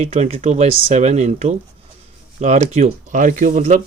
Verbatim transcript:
twenty two by seven into are cube, are cube मतलब